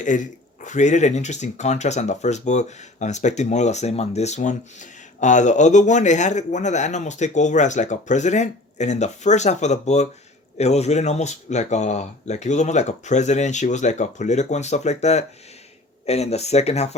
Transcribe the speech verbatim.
It created an interesting contrast on the first book. I'm expecting more of the same on this one. Uh, the other one, they had one of the animals take over as like a president, and in the first half of the book, it was written almost like a like he was almost like a president. She was like a political and stuff like that. And in the second half